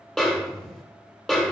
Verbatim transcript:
(no speech)